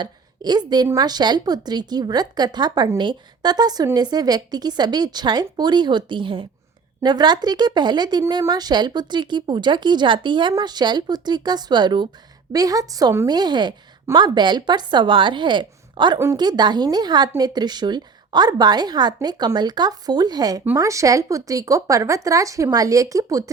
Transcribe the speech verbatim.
इस दिन मां शैलपुत्री की व्रत कथा पढ़ने तथा सुनने से व्यक्ति की सभी इच्छाएं पूरी होती हैं। नवरात्रि के पहले दिन में मां शैलपुत्री की पूजा की जाती है। मां शैलपुत्री का स्वरूप बेहद सौम्य है। मां बैल पर सवार है और उनके दाहिने हाथ में त्रिशूल और बाएं हाथ में कमल का फूल है। मां शैलपुत्री को पर्वतराज हिमालय की पुत्री